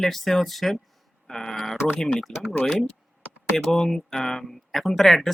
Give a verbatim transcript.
let's say হচ্ছে রহিম লিখলাম, রহিম, এবং এখন তার অ্যাড্রেস